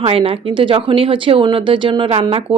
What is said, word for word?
হয় না, কিন্তু যখনই হচ্ছে অন্যদের জন্য রান্না